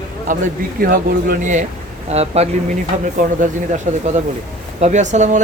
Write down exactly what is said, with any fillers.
আমরা বিক্রি হওয়া গরুগুলো নিয়ে পাগলি মিনি ফার্মের কর্ণধার যিনি তার সাথে কথা বলি। ভাবি আসসালামু আলাইকুম।